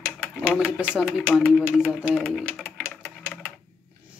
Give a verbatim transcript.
और मुझे पसंद भी पानी वाली ज़्यादा है ये।